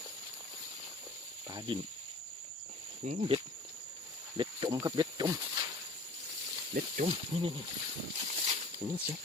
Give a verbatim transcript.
ปลาดินเบ็ดเบ็ดจมครับเบ็ดจมเบ็ดจมนี่นี่นี่นี่เสียง